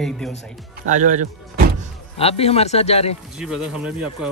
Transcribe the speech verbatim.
एक देव साई। आ जाओ आ जाओ, आप भी हमारे साथ जा रहे हैं? जी ब्रदर, हमने भी आपका